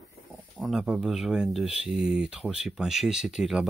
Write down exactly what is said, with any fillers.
On n'a pas besoin de s'y trop s'y pencher, c'était là-bas.